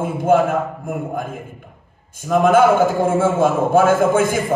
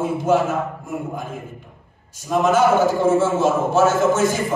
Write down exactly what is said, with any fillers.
Bwana Mungu aliyenipa. Simama nalo katika ulimwengu wa roho. Bwana Yesu apewe sifa.